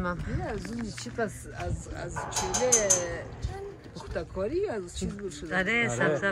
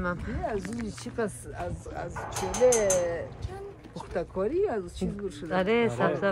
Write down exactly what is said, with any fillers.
تمام. از اون چیز از از از چونه پختکاری از چیز بشه. آره سبز